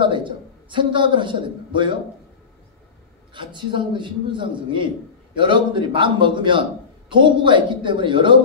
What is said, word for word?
하나 있죠. 생각을 하셔야 됩니다. 뭐예요? 가치상승, 신분상승이 여러분들이 마음 먹으면 도구가 있기 때문에 여러분